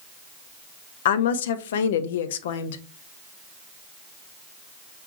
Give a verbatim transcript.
"I must have fainted," he exclaimed.